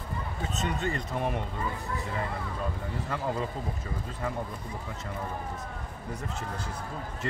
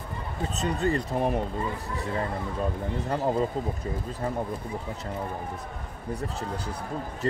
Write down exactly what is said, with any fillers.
Üçüncü il tamam oldu Zirə ilə müqaviləniz. Həm Avrokubok gördünüz, həm Avrokubokdan kənar qaldınız. Necə fikirləşirsiniz? Bu